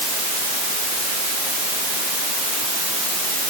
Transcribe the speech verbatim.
(no speech)